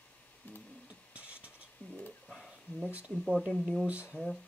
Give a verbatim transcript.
next important news है